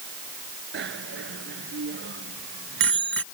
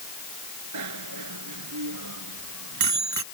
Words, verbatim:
(no speech)